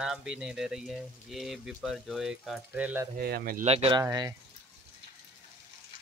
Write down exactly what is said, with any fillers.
नाम भी नहीं ले रही है। ये बिपर जोए का ट्रेलर है, हमें लग रहा है